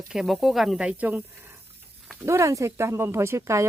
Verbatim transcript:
이렇게 먹고 갑니다. 이쪽 노란색도 한번 보실까요?